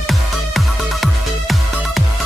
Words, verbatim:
(no speech)